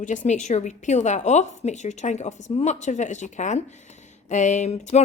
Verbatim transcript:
We'll just make sure we peel that off, make sure you try and get off as much of it as you can. Um, to be honest,